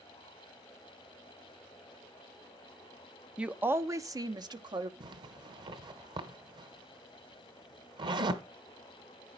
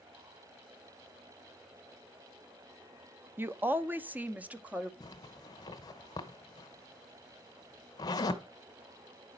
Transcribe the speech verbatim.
You always see Mister Kolb.